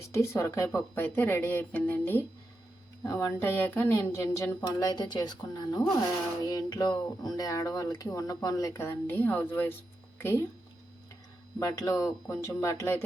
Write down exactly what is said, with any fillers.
Tasty సొరకాయ పప్పు అయితే రెడీ అయిపోయిందండి. వంట అయ్యాక నేను చిన్న చిన్న పనులు అయితే చేసుకున్నాను. ఇంట్లో ఉండే ఆడవాళ్ళకి ఉన్న పనులే కదండి హౌస్ వైఫ్కి. బట్టలు కొంచెం బట్టలు అయితే